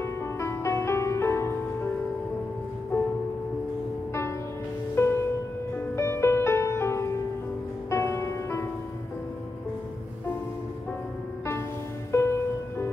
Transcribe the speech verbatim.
(no speech)